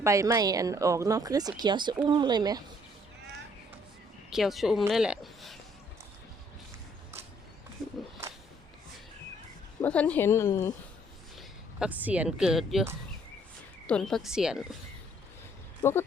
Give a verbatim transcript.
ใบไม้อันออกเนาะคือสีเขียวชุ่มเลยไหมเขียวชุ่มเลยแหละเมื่อท่านเห็นผักเสียนเกิดอยู่ต้นผักเสียนปก